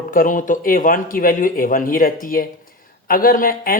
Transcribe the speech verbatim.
करूँ तो ए वन की वैल्यू ए वन ही रहती है। अगर मैं n